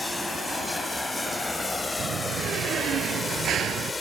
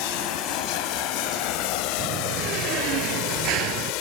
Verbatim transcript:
(no speech)